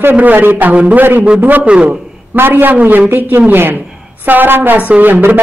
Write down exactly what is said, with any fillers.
Februari tahun dua ribu dua puluh, Maria Nguyen Thi Kim Yen, seorang rasul yang berbahasa